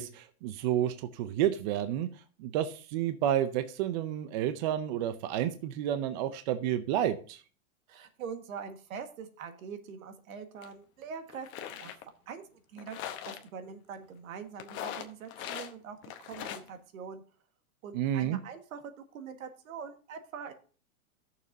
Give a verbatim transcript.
so strukturiert werden, dass sie bei wechselnden Eltern oder Vereinsmitgliedern dann auch stabil bleibt? Nun, so ein festes A G-Team aus Eltern, Lehrkräften und auch Vereinsmitgliedern, das übernimmt dann gemeinsam die Organisation und auch die Kommunikation. Und eine Mhm. einfache Dokumentation, etwa